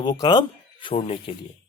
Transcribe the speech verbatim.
वो काम छोड़ने के लिए।